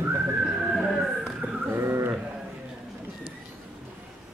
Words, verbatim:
(no speech)